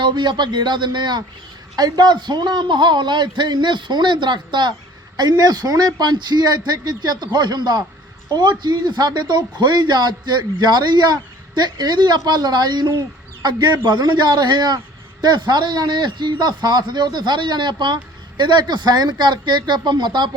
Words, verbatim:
ਉਹ ਵੀ ਆਪਾਂ ਗੇੜਾ ਦਿੰਨੇ ਆ। ਐਡਾ ਸੋਹਣਾ ਮਾਹੌਲ ਆ ਇੱਥੇ, ਇੰਨੇ ਸੋਹਣੇ ਦਰਖਤ ਆ, ਇੰਨੇ ਸੋਹਣੇ ਪੰਛੀ ਆ ਇੱਥੇ ਕਿ ਚਿੱਤ ਖੁਸ਼ ਹੁੰਦਾ। ਉਹ ਚੀਜ਼ ਸਾਡੇ ਤੋਂ ਖੋਈ ਜਾ ਜਾ ਰਹੀ ਆ ਤੇ ਇਹਦੀ ਆਪਾਂ ਲੜਾਈ ਨੂੰ ਅੱਗੇ ਵਧਣ ਜਾ ਰਹੇ ਆ। ਤੇ ਸਾਰੇ ਜਾਣੇ ਇਸ ਚੀਜ਼ ਦਾ ਸਾਥ ਦਿਓ ਤੇ ਸਾਰੇ ਜਾਣੇ ਆਪਾਂ ਇਹਦਾ ਇੱਕ ਸਾਈਨ ਕਰਕੇ ਇੱਕ ਆਪਾਂ ਮਤਾ